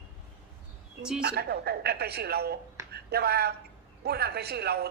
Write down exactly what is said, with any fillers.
ที่เขาเจ้าไปซื้อเราแต่ว่าผู้นั้นไปซื้อเรา